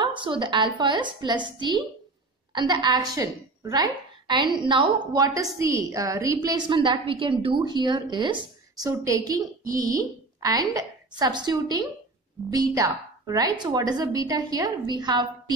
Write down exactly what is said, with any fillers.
So the alpha is plus t and the action, right? And now what is the uh, replacement that we can do here is, so taking E and substituting beta, right? So what is the beta here? We have T.